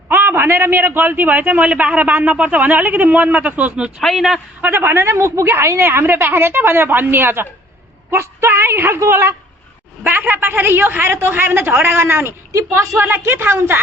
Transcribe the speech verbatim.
अँ भनेर मेरो गल्ती भएछ मैले बाख्रा बाँध्न पर्छ भने अलिकति मनमा त सोच्नु छैन अझ भन नै मुखमुखी होइन हाम्रो बाख्रा त भनेर भन्ने अझ कस्तो आइ खालको होला बाख्रा पाठाले यो खाएर त्यो खायो भने झगडा गर्न आउने ती पशुहरूलाई के थाहा हुन्छ